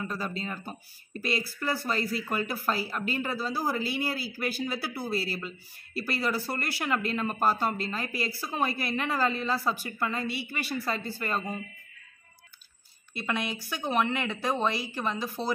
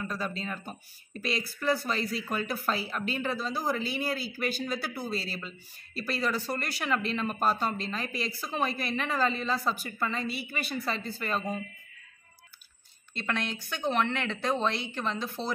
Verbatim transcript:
பண்றது அப்படின்னு அர்த்தம். இப்போ X plus Y is equal to five அப்படின்றது வந்து ஒரு linear equation with two variable. இப்போ இதோட சொல்யூஷன் அப்படின்னு நம்ம பார்த்தோம் அப்படின்னா இப்போ எக்ஸுக்கும் ஒய்க்கும் என்னென்ன வேல்யூலாம் சப்ஸ்டியூட் பண்ணால் இந்த ஈக்குவேஷன் சாட்டிஸ்ஃபை ஆகும். இப்போ நான் எக்ஸுக்கு ஒன்று எடுத்து ஒய்க்கு வந்து ஃபோர்